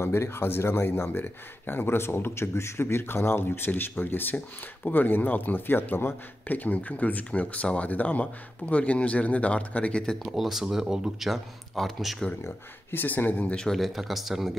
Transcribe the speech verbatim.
beri, Haziran ayından beri. Yani burası oldukça güçlü bir kanal yükseliş bölgesi. Bu bölgenin altında fiyatlama pek mümkün gözükmüyor kısa vadede ama bu bölgenin üzerinde de artık hareket etme olasılığı oldukça artmış görünüyor. Hisse senedinde şöyle takaslarını